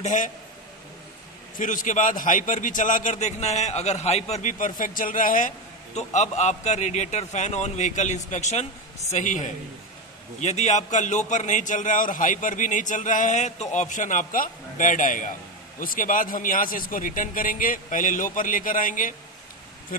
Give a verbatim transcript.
है, फिर उसके बाद हाई पर भी चला कर देखना है। अगर हाई पर भी परफेक्ट चल रहा है तो अब आपका radiator fan on vehicle inspection सही है। यदि आपका लो पर नहीं चल रहा है और हाई पर भी नहीं चल रहा है तो ऑप्शन आपका बैड आएगा। उसके बाद हम यहां से इसको रिटर्न करेंगे, पहले लो पर लेकर आएंगे,